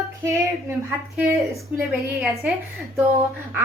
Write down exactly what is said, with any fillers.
খেয়ে ভাত খেয়ে স্কুলে বেরিয়ে গেছে। তো